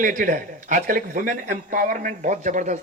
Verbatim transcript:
Related है। आजकल एक वुमेन एम्पावरमेंट बहुत जबरदस्त